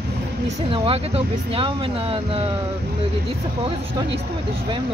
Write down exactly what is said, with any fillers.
ни се налага да обясняваме на, на, на редица хора защо не искаме да живеем